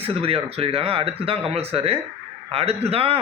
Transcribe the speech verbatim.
சேதுபதி அவர்கள் சொல்லியிருக்காங்க. அடுத்து தான் கமல் சார், அடுத்து தான்